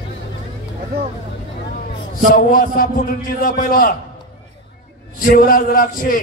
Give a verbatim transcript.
सव्वा सहा फूट उंचीचा पहिलवान शिवराज राक्षे